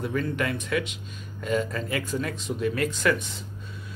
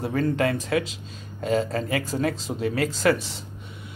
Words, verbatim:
the wind times h uh, and x and x, so they make sense.